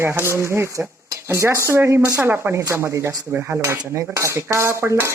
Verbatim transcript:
हलवून घ्यायचं. आणि जास्त वेळ ही मसाला पण ह्याच्यामध्ये जास्त वेळ हलवायचा नाही बरं का, ते काळा पडला